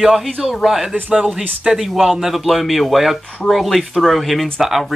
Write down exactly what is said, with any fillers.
Yeah, he's alright at this level. He's steady while never blowing me away. I'd probably throw him into that average